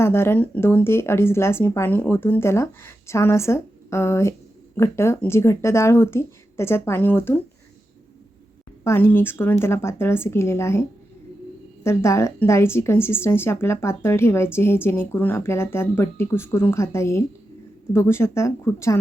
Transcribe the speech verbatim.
साधारण दोन ते अडीच ग्लास मी पाणी ओतून त्याला छान असं घट्ट जी घट्ट डाळ होती त्याच्यात पाणी ओतून पाणी मिक्स करून त्याला पातळ असं केलेलं आहे। तर डाळ डाळीची कन्सिस्टन्सी आपल्याला पातळ ठेवायची आहे जेणेकरून आपल्याला त्यात बट्टी कुस्करून खाता येईल। बघू शकता खूप छान